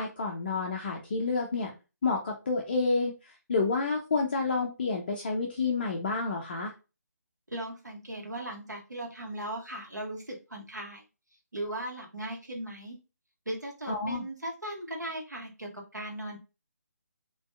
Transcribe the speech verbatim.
ก่อนนอนนะคะที่เลือกเนี่ยเหมาะกับตัวเองหรือว่าควรจะลองเปลี่ยนไปใช้วิธีใหม่บ้างเหรอคะลองสังเกตว่าหลังจากที่เราทำแล้วอะค่ะเรารู้สึกผ่อนคลายหรือว่าหลับง่ายขึ้นไหมหรือจะจอ๋อดเป็นสั้นๆก็ได้ค่ะเกี่ยวกับการนอน